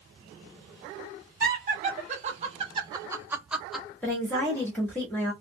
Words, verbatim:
But anxiety to complete my